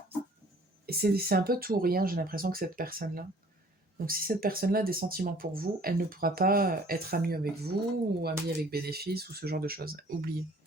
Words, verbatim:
Et c'est, c'est un peu tout ou rien, j'ai l'impression que cette personne-là. Donc si cette personne-là a des sentiments pour vous, elle ne pourra pas être amie avec vous, ou amie avec bénéfice, ou ce genre de choses. Oubliez.